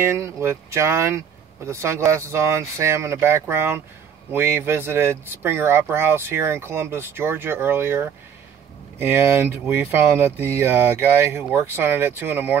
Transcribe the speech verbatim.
In with John with the sunglasses on, Sam in the background. We visited Springer Opera House here in Columbus, Georgia earlier, and we found that the uh, guy who works on it at two in the morning